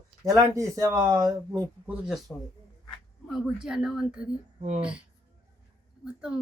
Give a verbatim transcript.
ఎలాంటి సేవ మీ కూతురు చేస్తుంది? మా బుజ్జి అన్నం అంతది మొత్తం